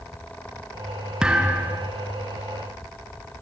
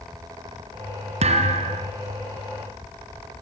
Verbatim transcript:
(no speech)